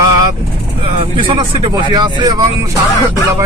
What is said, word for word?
পিছনের সিটে বসে আছে এবং সামনে